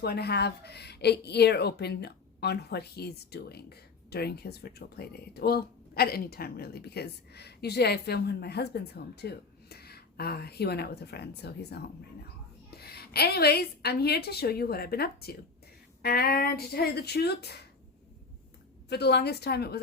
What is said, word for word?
want to have an ear open on what he's doing during his virtual play date. Well, at any time really, because usually I film when my husband's home too. Uh, he went out with a friend, so he's not home right now. Anyways, I'm here to show you what I've been up to. And to tell you the truth, for the longest time it was